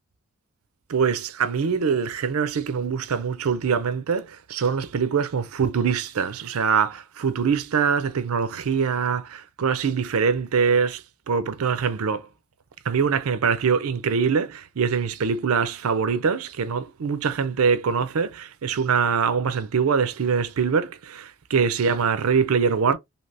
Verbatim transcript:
Pues a mí el género sí que me gusta mucho últimamente son las películas como futuristas, o sea, futuristas de tecnología, cosas así diferentes. Por, por todo ejemplo, a mí una que me pareció increíble y es de mis películas favoritas, que no mucha gente conoce, es una algo más antigua de Steven Spielberg que se llama Ready Player One.